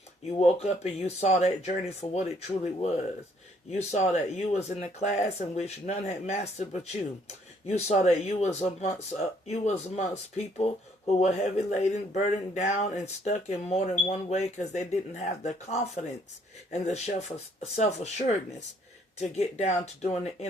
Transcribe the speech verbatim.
You woke up and you saw that journey for what it truly was. You saw that you was in a class in which none had mastered but you. You saw that you was amongst uh, you was amongst people who were heavy laden, burdened down, and stuck in more than one way because they didn't have the confidence and the self self assuredness to get down to doing the